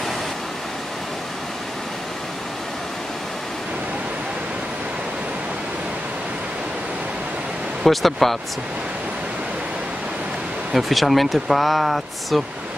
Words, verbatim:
Questo è pazzo, è ufficialmente pazzo.